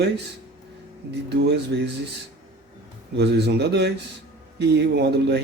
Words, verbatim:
dois, de duas vezes, duas vezes um dá dois, e o módulo do R